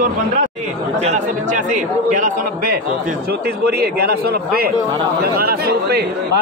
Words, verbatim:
और पंद्रह ग्यारह सौ पचासी ग्यारह सौ नब्बे चौतीस बोरी है ग्यारह सौ नब्बे बारह सौ रुपए।